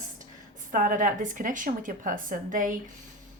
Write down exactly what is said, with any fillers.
started out this connection with your person. They